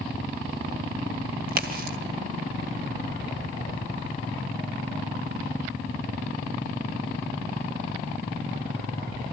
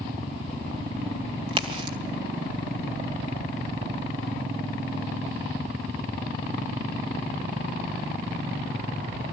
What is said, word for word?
(no speech)